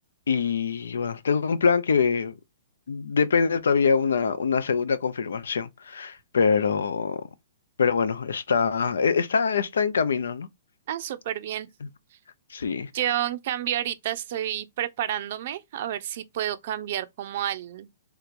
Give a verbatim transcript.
Y bueno, tengo un plan que depende todavía una, una segunda confirmación, pero, pero bueno, está, e- está, está en camino, ¿no? Ah, súper bien. Sí. Yo, en cambio, ahorita estoy preparándome a ver si puedo cambiar como al,